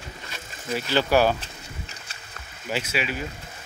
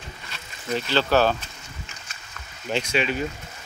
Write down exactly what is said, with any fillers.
Vehicle యొక్క back side view.